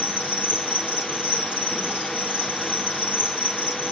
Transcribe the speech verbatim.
(no speech)